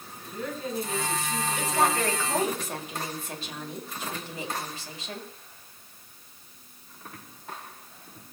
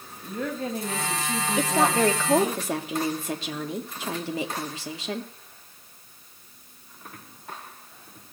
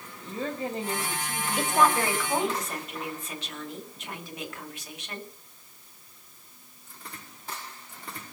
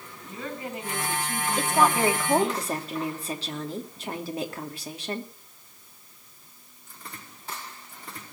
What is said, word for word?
You're getting into too deep. It's got very cold this afternoon, said Johnny, trying to make conversation.